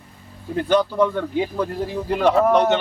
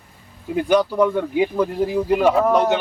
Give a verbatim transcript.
तुम्ही जात तुम्हाला जर गेट मध्ये जर येऊ दिलं हात लावू दिला